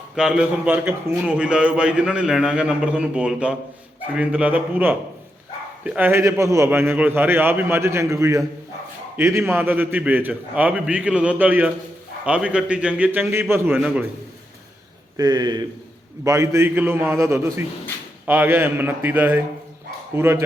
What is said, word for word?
ਕਰ ਲਿਓ ਸੰਪਰਕ, ਫੋਨ ਉਹੀ ਲਾਇਓ ਬਾਈ ਜਿਨ੍ਹਾਂ ਨੇ ਲੈਣਾ ਗਾ, ਨੰਬਰ ਤੁਹਾਨੂੰ ਬੋਲਦਾ ਸਕਰੀਨ 'ਤੇ ਲੱਗਦਾ ਪੂਰਾ। ਤੇ ਇਹੋ ਜਿਹੇ ਪਸ਼ੂ ਆ ਬਾਈਆਂ ਕੋਲ ਸਾਰੇ। ਆਹ ਵੀ ਮੱਝ ਚੰਗ ਕੋਈ ਆ, ਇਹਦੀ ਮਾਂ ਤਾਂ ਦਿੱਤੀ ਵੇਚ। ਆਹ ਵੀ ਵੀਹ ਕਿਲੋ ਦੁੱਧ ਵਾਲੀ ਆ, ਆਹ ਵੀ ਕੱਟੀ ਚੰਗੀ, ਚੰਗੀ ਪਸ਼ੂ ਇਹਨਾਂ ਕੋਲ। ਤੇ ਬਾਈ ਤੇਈ ਕਿਲੋ ਮਾਂ ਦਾ ਦੁੱਧ ਸੀ, ਆ ਗਿਆ ਐਮ ਉਨੱਤੀ ਦਾ ਇਹ ਪੂਰਾ।